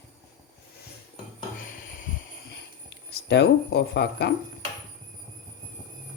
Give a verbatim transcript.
Stove ഓഫാക്കാം.